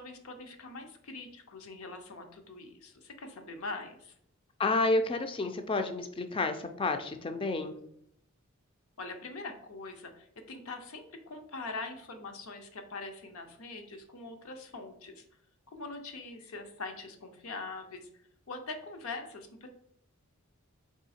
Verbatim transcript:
Jovens podem ficar mais críticos em relação a tudo isso. Você quer saber mais? Ah, eu quero sim. Você pode me explicar essa parte também? Olha, a primeira coisa é tentar sempre comparar informações que aparecem nas redes com outras fontes, como notícias, sites confiáveis ou até conversas com